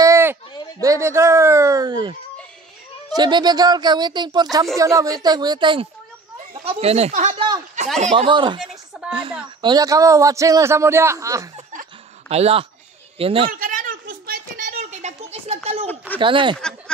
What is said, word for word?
Baby girl. Si baby girl kay waiting for champion na, waiting, waiting. Kini. Babor. Onya kamo watching lang sa mo dia. Hala. Kini. Dol kana dol cross fight na dol kay dagko is lang talong. Kani.